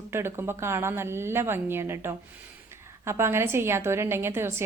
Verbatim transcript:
ചുട്ടെടുക്കുമ്പോൾ കാണാൻ നല്ല ഭംഗിയാണ് കേട്ടോ. അപ്പോൾ അങ്ങനെ ചെയ്യാത്തവരുണ്ടെങ്കിൽ തീർച്ചയായും